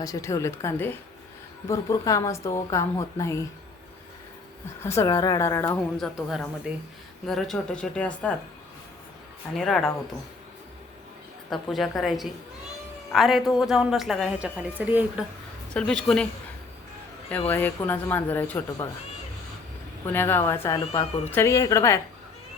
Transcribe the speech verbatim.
असे ठेवलेत कांदे. भरपूर काम असतं, काम होत नाही, सगळा राडा राडा होऊन जातो घरामध्ये. घरं छोटे छोटे असतात आणि राडा होतो. आता पूजा करायची. अरे तो जाऊन बसला का ह्याच्या खाली? चल ये इकडं, चल बिचकुने. हे बघा, हे कुणाचं मांजर आहे छोटं बघा, पुण्या गावाचं आलू पाखरू. चल ये इकडं बाहेर.